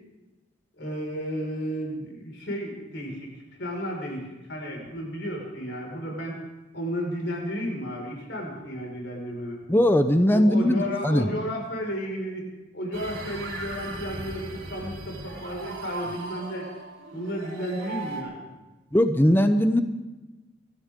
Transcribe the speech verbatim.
Ee, şey değişik, planlar değişik. Hani bunu biliyorsun yani. Burada ben onları dillendireyim mi abi? İster misin yani dillendirmeyi? Bu dinlendirme. O, coğraf, hani. o coğrafyayla ilgili, o coğrafyayla ilgili öğrencilerin kutsanmış topraklar vesaire bilmem ne. Bunları dillendireyim mi yani? Yok, dinlendirme